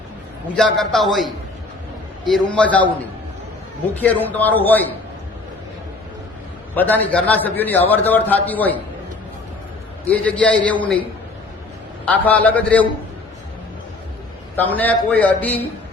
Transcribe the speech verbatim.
પૂજા કરતા હોય એ રૂમમાં જવું નહીં. મુખ્ય રૂમ તમારો હોય, બધાની ઘરના સભ્યોની અવર જવર થતી હોય એ જગ્યાએ રહેવું નહીં, આખા અલગ જ રહેવું. તમને કોઈ અડી